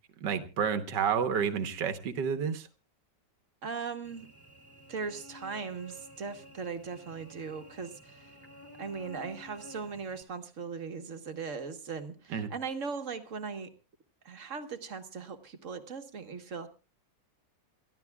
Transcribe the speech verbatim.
like burnt out or even stressed because of this? Um, there's times def that I definitely do, because I mean, I have so many responsibilities as it is, and and Mm, I know like when I have the chance to help people, it does make me feel